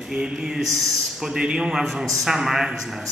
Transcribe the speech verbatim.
eles poderiam avançar mais nas